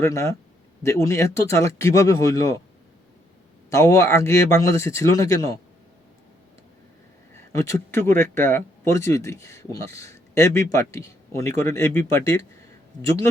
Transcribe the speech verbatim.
করে না যে উনি এত চালাক কিভাবে হইল, তাও আগে বাংলাদেশে ছিল না কেন। আমি ছোট্ট করে একটা পরিচয় দিই ওনার। এবি পার্টি, উনি করেন এবি পার্টির যুগ্ম